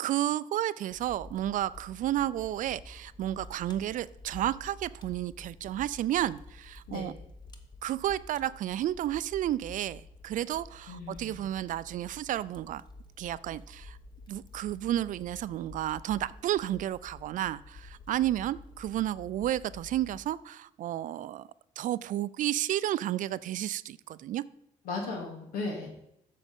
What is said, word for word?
그거에 대해서 뭔가 그분하고의 뭔가 관계를 정확하게 본인이 결정하시면 어 네. 그거에 따라 그냥 행동하시는 게 그래도 어떻게 음. 보면 나중에 후자로 뭔가 이렇게 약간 누 그분으로 인해서 뭔가 더 나쁜 관계로 가거나 아니면 그분하고 오해가 더 생겨서 어 더 보기 싫은 관계가 되실 수도 있거든요. 맞아요. 예.